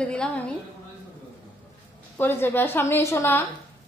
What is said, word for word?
দিলাম আমি পরে যাবে। আর সামনে এসো না।